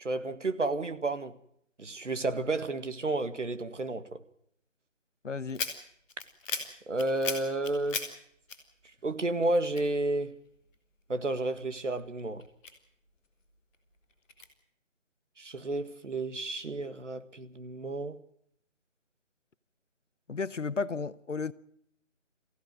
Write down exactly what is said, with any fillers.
Tu réponds que par oui ou par non. Si tu veux, ça peut pas être une question, euh, quel est ton prénom, tu vois. Vas-y. Euh... Ok, moi j'ai... Attends, je réfléchis rapidement. Je réfléchis rapidement. Au pire, tu veux pas qu'on, au lieu